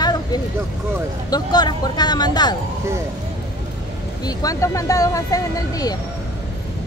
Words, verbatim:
Dos coras. Dos coras por cada mandado. Sí. ¿Y cuántos mandados haces en el día?